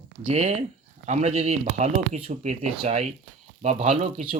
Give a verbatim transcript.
যে আমরা যদি ভালো কিছু পেতে চাই বা ভালো কিছু